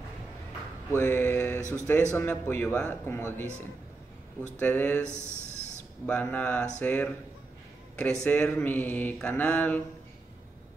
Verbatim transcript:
Pues ustedes son mi apoyo, ¿va? Como dicen, ustedes van a hacer crecer mi canal,